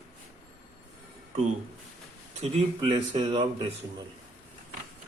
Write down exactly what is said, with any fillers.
to three places of decimal.